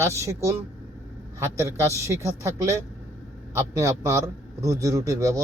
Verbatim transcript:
কাজ শিখুন। হাতের কাজ শেখা থাকলে আপনি আপনার রুজি রুটির ব্যবস্থা